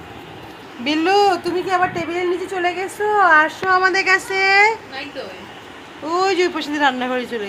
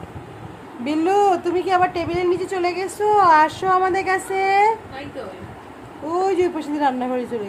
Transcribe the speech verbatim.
বিল্লু তুমি কি আবার টেবিলের নিচে চলে গেছো? আসো আমাদের কাছে। ওই যে পাশে রান্না করে চলে